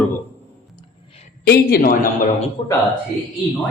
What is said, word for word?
এই যে নয় নম্বর অঙ্কটা আছে, এই নয়